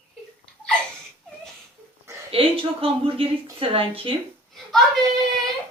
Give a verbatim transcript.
En çok hamburgeri seven kim? Anne.